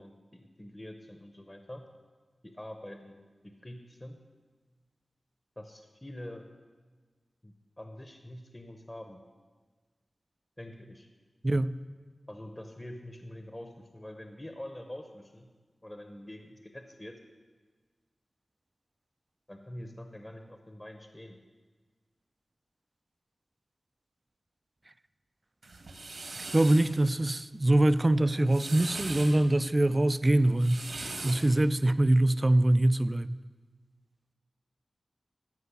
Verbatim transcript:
und die integriert sind und so weiter, die arbeiten, die friedlich sind, dass viele an sich nichts gegen uns haben, denke ich. Ja. Also, dass wir nicht unbedingt raus müssen, weil wenn wir alle raus müssen oder wenn gegen uns gehetzt wird, dann kann dieses Land ja gar nicht auf den Beinen stehen. Ich glaube nicht, dass es so weit kommt, dass wir raus müssen, sondern dass wir rausgehen wollen. Dass wir selbst nicht mehr die Lust haben wollen, hier zu bleiben.